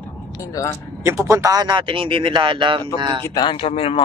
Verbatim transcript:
Yung pupuntahan natin, hindi nila alam na pagkikitaan kami ng mga